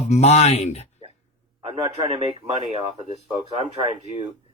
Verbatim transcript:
mind. I'm not trying to make money off of this, folks. I'm trying to